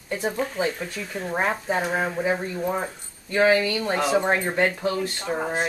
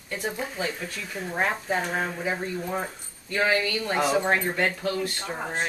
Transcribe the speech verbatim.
It's a booklight, but you can wrap that around whatever you want. You know what I mean? Like oh, some around your bedpost oh or